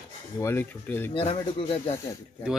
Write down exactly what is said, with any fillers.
दिवाली की छुट्टी मेरा में तो कोई जाके आती